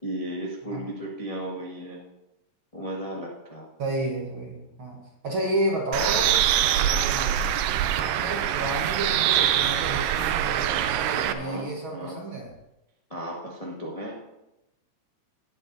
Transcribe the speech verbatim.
ये स्कूल की हाँ छुट्टियां हो गई हैं, वो मजा अलग था। सही है सही है। हाँ अच्छा ये बताओ अ, तुम्हें पुरानी जो चीजें होती हैं जो हिस्ट्री से रिलेटेड चीजें होती हैं ये सब हाँ पसंद है? हाँ, पसंद तो है।